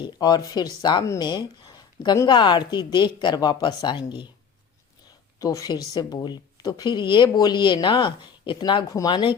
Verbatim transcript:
और फिर शाम में गंगा आरती देखकर वापस आएंगी। तो फिर से बोल तो फिर ये बोलिए ना, इतना घुमाने